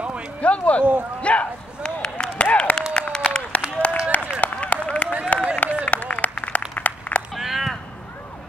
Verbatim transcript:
Good one. Cool. Yeah. Yeah.